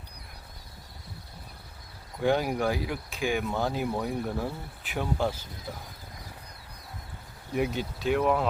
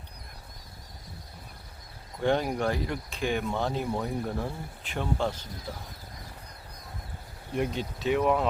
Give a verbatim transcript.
고양이가 이렇게 많이 모인 거는 처음 봤습니다. 여기 대왕